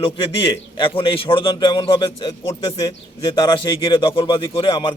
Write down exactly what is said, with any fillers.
লোককে দিয়ে এখন এই ষড়যন্ত্র এমনভাবে করতেছে যে তারা সেই ঘিরে দখলবাজি করে আমার